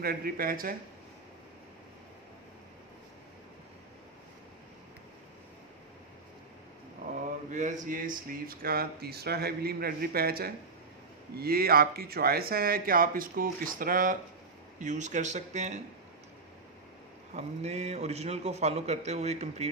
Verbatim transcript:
Entry patch है। और wears ये स्लीव्स का तीसरा हैवीली एम्ब्रॉयडरी पैच है। ये आपकी चॉइस है कि आप इसको किस तरह यूज़ कर सकते हैं। हमने ओरिजिनल को फॉलो करते हुए कंप्लीट